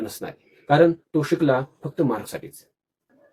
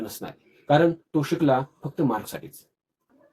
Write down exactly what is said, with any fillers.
नसणार, कारण तो शिकला फक्त मार्कसाठीच.